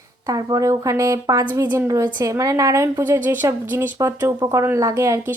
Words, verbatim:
তারপরে ওখানে পাঁচ ভিজিন রয়েছে, মানে নারায়ণ পূজার যেসব জিনিসপত্র উপকরণ লাগে আর কি